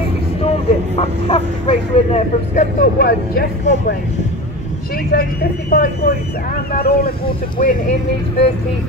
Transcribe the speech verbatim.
He stalled it. Fantastic race win there from Scunthorpe one, Jess Conway. She takes fifty-five points and that all-important win in these first heats.